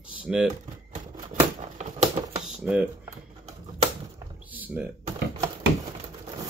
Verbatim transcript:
snip, snip, snip.